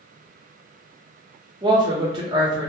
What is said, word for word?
Walter looked at Arthur.